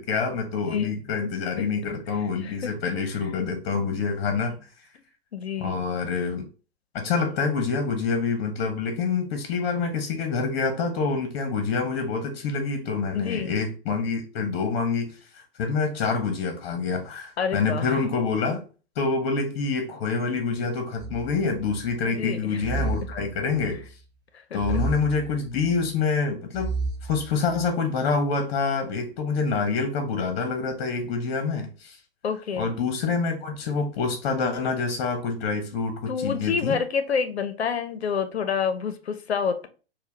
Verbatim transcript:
क्या, मैं तो होली जी। का इंतजार ही नहीं करता हूँ, होली से पहले ही शुरू कर देता हूँ गुजिया खाना। जी। और अच्छा लगता है गुजिया, गुजिया भी मतलब। लेकिन पिछली बार मैं किसी के घर गया था तो उनके यहाँ गुजिया मुझे बहुत अच्छी लगी, तो मैंने जी। एक मांगी, फिर दो मांगी, फिर मैं चार गुजिया खा गया। अरे मैंने फिर वाह। उनको बोला, तो वो बोले कि ये खोए वाली गुजिया तो खत्म हो गई है, दूसरी तरीके की जी। गुजिया है, वो ट्राई करेंगे। तो उन्होंने मुझे कुछ दी, उसमें मतलब फुसफुसा सा कुछ भरा हुआ था। एक तो मुझे नारियल का बुरादा लग रहा था एक गुजिया में, ओके। और दूसरे में कुछ वो पोस्ता दाना जैसा कुछ ड्राई फ्रूट कुछ चीजें सूजी थी। भर के तो एक बनता है जो थोड़ा भुस भुस सा होता